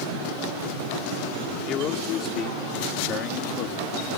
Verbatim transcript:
He rose to his feet, staring into the